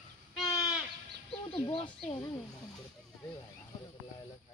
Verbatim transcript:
Tuh tuh bosnya kan.